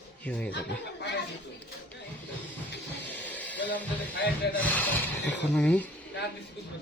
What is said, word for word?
হয়ে যাবে। এখন আমি